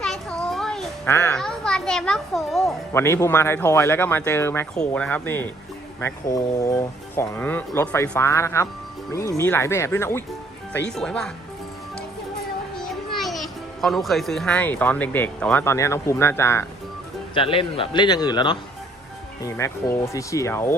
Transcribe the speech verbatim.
ไทยทอยแล้วมาเจอแมคโครวันนี้ภูมิมาไทยทอยแล้วก็มาเจอแมคโครนะครับนี่แมคโครของรถไฟฟ้านะครับนี่มีหลายแบบด้วยนะอุ้ยสีสวยป่ะพ่อนุเคยซื้อให้ตอนเด็กๆแต่ว่าตอนนี้น้องภูมิน่าจะจะเล่นแบบเล่นอย่างอื่นแล้วเนาะนี่แมคโครสีเขียว